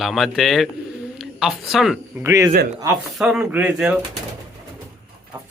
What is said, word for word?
আমাদের আফসান গ্রেজেল আফসান গ্রেজেল